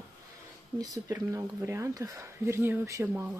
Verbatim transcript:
Не супер много вариантов, вернее вообще мало.